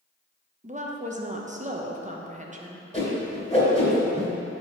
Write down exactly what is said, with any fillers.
Bluff was not slow of comprehension.